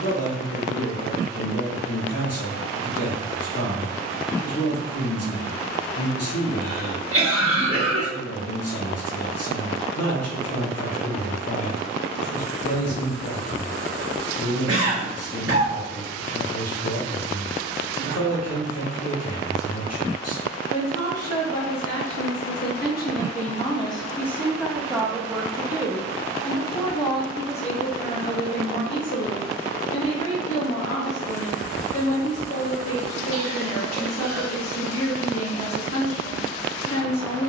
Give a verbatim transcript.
Well, I think it is. I think the work in council today is fine. There's a lot of Queen's in it. And you see them see a lot of insights to that sound. And I actually tried Fresh Wind and find it was blazing crackling. So we went to see the preparation for everything. The colour came from clear cans and no chips. But Tom showed by his actions his intention of being honest. He soon got a job of work to do, and before long he was able to earn a living more easily, and a great deal more honestly, than when he stole a page to a dinner and suffered a severe beating as a punishment, hence only